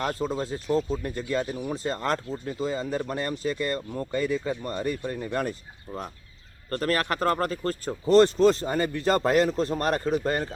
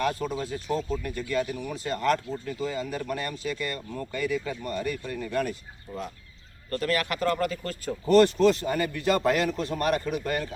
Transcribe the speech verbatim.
આ છોડ વચ્ચે છ ફૂટની જગ્યા હતી, ઊંડ છે આઠ ફૂટની, તો એ અંદર મને એમ છે કે હું કઈ રીતે હરી ફરીને વેણીશ. વાહ, તો તમે આ ખાતર વાપરવાથી ખુશ છો? ખુશ ખુશ અને બીજા ભાઈઓને ખુશ, મારા ખેડૂત ભાઈઓને